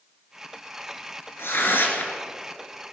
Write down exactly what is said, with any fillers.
(no speech)